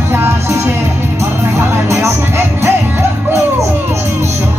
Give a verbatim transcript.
谢谢。